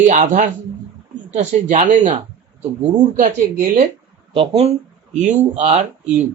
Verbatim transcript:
এই আধারটা সে জানে না, তো গুরুর কাছে গেলে তখন ইউ আর ইউ।